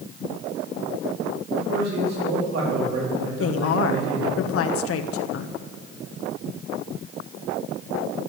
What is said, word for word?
They are, replied Striped Chipmunk.